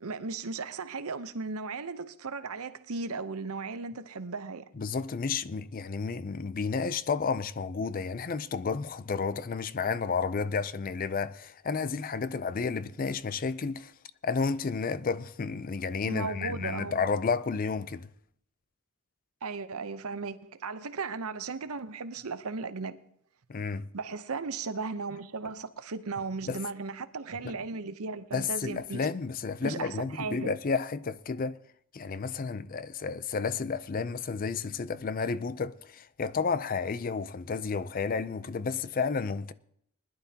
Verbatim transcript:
م- مش مش احسن حاجة، او مش من النوعية اللي انت تتفرج عليها كتير، او النوعية اللي انت تحبها يعني. بالظبط، مش م- يعني م- بيناقش طبقة مش موجودة. يعني احنا مش تجار مخدرات، احنا مش معانا العربيات دي عشان نقلبها. انا هذه الحاجات العادية اللي بتناقش مشاكل انا وانت نقدر يعني ايه ن- موجودة ن- اه. نتعرض لها كل يوم كده. ايوه ايوه فاهمك. على فكرة انا علشان كده ما بحبش الافلام الاجنبي، امم. بحسها مش شبهنا ومش شبه ثقافتنا ومش بس دماغنا، حتى الخيال العلمي اللي فيها بس الفانتازيا مش الافلام بس الافلام مش احسن الاجنبي بيبقى حاجة. فيها حتت كده. يعني مثلا س- سلاسل افلام مثلا زي سلسله افلام هاري بوتر، هي طبعا حقيقيه وفانتازيا وخيال علمي وكده، بس فعلا ممتع.